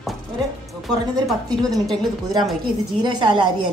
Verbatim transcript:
ഒരു കുറഞ്ഞതൊരു പത്ത് ഇരുപത് മിനിറ്റെങ്കിലും ഇത് കുതിരാൻ വയ്ക്കും. ഇത് ജീരകശാല അരി